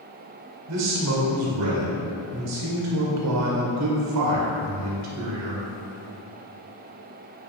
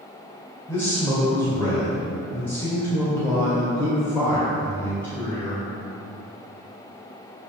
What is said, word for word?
This smoke was red and seemed to imply a good fire in the interior.